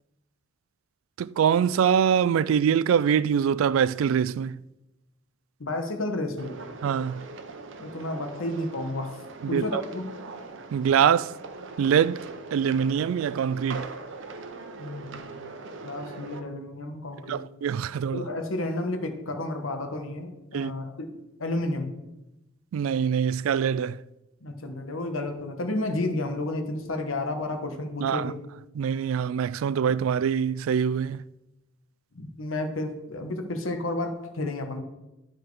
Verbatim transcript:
तो कौन सा मटेरियल का वेट यूज होता है बाइसिकल रेस में? बाइसिकल रेस में? हाँ। ये तो मैं बता ही नहीं पाऊंगा। दूसरा देता हूँ। ग्लास, लेड, एल्यूमिनियम या concrete? Glass, steel, aluminium, tough concrete. भी होगा थोड़ा। तो ऐसे रैंडमली पिक कर रहा हूँ, मेरे को आता तो नहीं ठीक। है। एल्यूमिनियम। नहीं नहीं, इसका लेड है। अच्छा बेटे, वो गलत हो गया, तभी मैं जीत गया। हम लोगों ने इतने सारे ग्यारह बारह क्वेश्चन पूछे थे। हाँ नहीं नहीं, हाँ मैक्सिमम तो भाई तुम्हारे ही सही हुए हैं। मैं फिर अभी तो फिर से एक और बार खेलेंगे अपन।